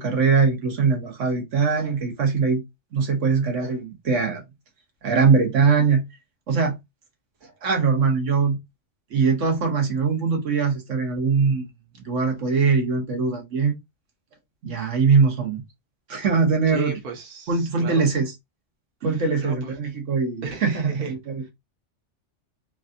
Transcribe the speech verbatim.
carrera incluso en la Embajada Británica y fácil ahí, no sé, puedes cargar a, a Gran Bretaña. O sea, hazlo, hermano. Yo, y de todas formas, si en algún punto tú llegas a estar en algún lugar de poder y yo en Perú también, ya ahí mismo somos. Van a tener sí, pues, full, full claro. T L Cs. Full T L Cs no, pues. En México y...